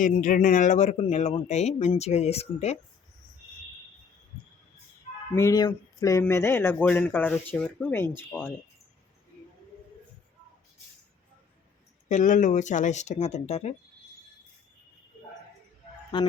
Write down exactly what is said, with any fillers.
రెండు నెలల వరకు నిల్వ ఉంటాయి మంచిగా చేసుకుంటే. మీడియం ఫ్లేమ్ మీద ఇలా గోల్డెన్ కలర్ వచ్చే వరకు వేయించుకోవాలి. పిల్లలు చాలా ఇష్టంగా తింటారు.